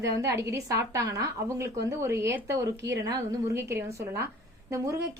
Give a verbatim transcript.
இதை வந்து அடிக்கடி சாப்பிட்டாங்கன்னா அவங்களுக்கு வந்து ஒரு ஏத்த ஒரு கீரைனா அது வந்து முருங்கைக்கீரை வந்து சொல்லலாம். இந்த முருங்கை